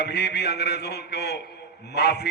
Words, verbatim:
कभी भी अंग्रेजों को माफी